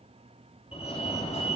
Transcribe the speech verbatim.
(no speech)